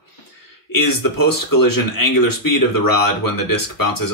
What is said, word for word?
is the post-collision angular speed of the rod when the disc bounces